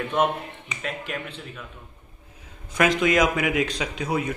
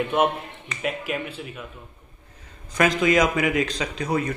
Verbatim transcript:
तो आप बैक कैमरे से दिखाता हूँ आपको फ्रेंड्स। तो ये आप मेरे देख सकते हो